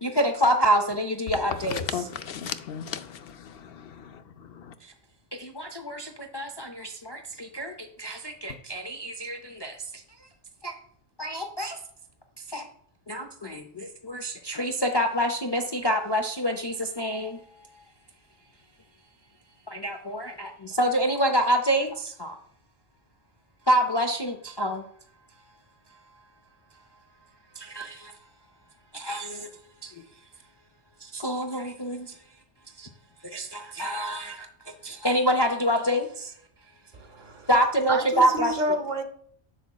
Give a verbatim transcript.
You put in Clubhouse and then you do your updates. If you want to worship with us on your smart speaker, it doesn't get any easier than this. Now playing with worship. Teresa, God bless you. Missy, God bless you in Jesus' name. Find out more at. So, do anyone got updates? God bless you. Oh. Oh, very good. Anyone had to do updates? Doctor Mildred, God bless you.